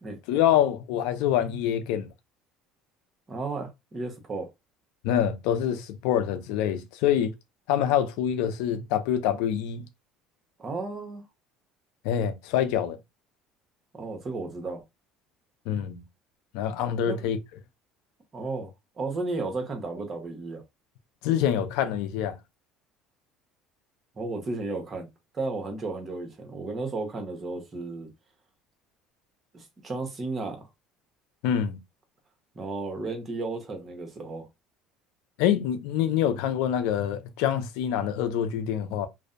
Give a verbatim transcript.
哎，主要我还是玩 E A game 吧，然后啊，E S P O，那都是 sport 之类，所以他们还有出一个是 W W E，哦哎，摔跤的，哦，这个我知道。嗯，然后 Undertaker，哦哦，所以你有在看 W W E 啊？之前有看了一下，哦，我之前也有看，但我很久很久以前，我那时候看的时候是 John Cena，嗯，然后 Randy Orton 那个时候。哎，你你你有看过那个 John Cena 的恶作剧电话？